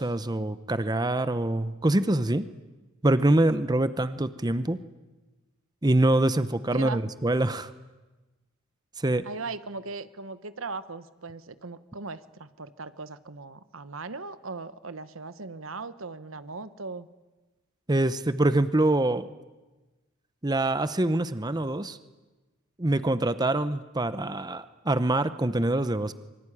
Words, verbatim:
cosas o cargar o cositas así, para que no me robe tanto tiempo y no Ahí desenfocarme de la va, escuela. ahí Sí. va. ¿Y como que, como qué trabajos pueden ser? ¿Cómo, cómo es transportar cosas como a mano o, o las llevas en un auto o en una moto? Este, por ejemplo, la, hace una semana o dos me contrataron para armar contenedores de basura.